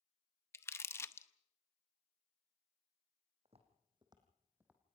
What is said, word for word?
(no speech)